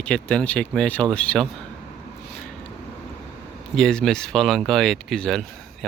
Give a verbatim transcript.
hareketlerini çekmeye çalışacağım. Gezmesi falan gayet güzel.